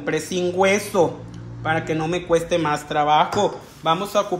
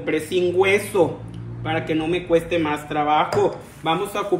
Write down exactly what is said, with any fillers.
Siempre sin hueso, para que no me cueste más trabajo. Vamos a ocupar